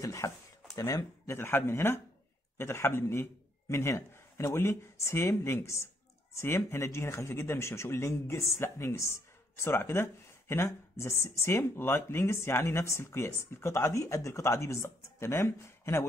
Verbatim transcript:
الحبل. تمام، بدايه الحبل من هنا، بدايه الحبل من ايه؟ من هنا. هنا بيقول لي سيم لينكس، سيم هنا الجي هنا خفيفه جدا، مش مش هقول لينجس، لا لينجس بسرعه كده. هنا ذا سيم لايك لينجس يعني نفس القياس، القطعه دي قد القطعه دي بالظبط. تمام، هنا